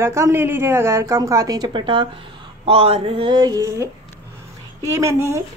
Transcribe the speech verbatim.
कम ले लीजिए अगर कम खाते हैं चटपटा। और ये ये मैंने